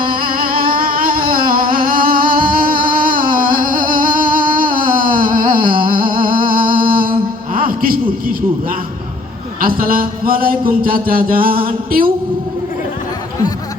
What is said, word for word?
আহ কি সুর কি সুর আসসালামু আলাইকুম চাচা জান টিউ